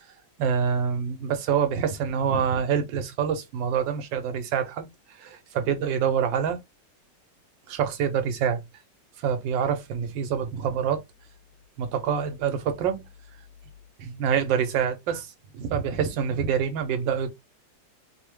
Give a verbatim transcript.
آم، بس هو بيحس ان هو هيلبلس خالص في الموضوع ده، مش هيقدر يساعد حد، فبيبدأ يدور على شخص يقدر يساعد. فبيعرف ان في ضابط مخابرات متقاعد بقاله فترة هيقدر يساعد، بس فبيحسوا ان في جريمة، بيبدأوا